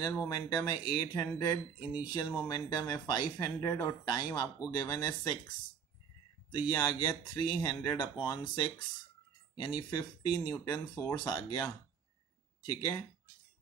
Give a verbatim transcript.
Final momentum है eight hundred, initial momentum है five hundred और टाइम आपको गिवन है सिक्स, तो ये आ गया थ्री हंड्रेड अपॉन सिक्स यानी फिफ्टी न्यूटन फोर्स आ गया। ठीक है,